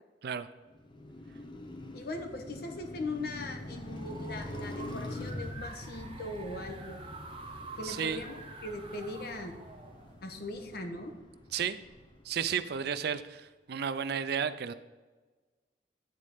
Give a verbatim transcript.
Claro. Y bueno, pues quizás esté en una, en la, la decoración de un vasito o algo que le podríamos Sí, pe- pedir a, a su hija, ¿no? sí, sí, sí, podría ser una buena idea que